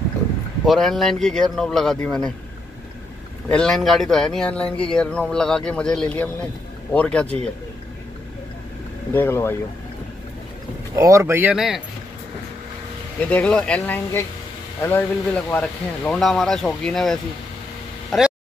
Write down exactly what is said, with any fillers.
और N line की gear knob लगा दी मैंने। एल लाइन गाड़ी तो है नहीं, एन लाइन की गियर नॉब लगा के मजे ले लिया हमने। और क्या चाहिए, देख लो भाइयों। और भैया ने ये देख लो एल लाइन के एलॉय व्हील भी लगवा रखे हैं। लौंडा हमारा शौकीन है वैसे।